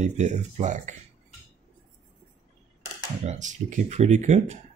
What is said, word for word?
A bit of black. And that's looking pretty good.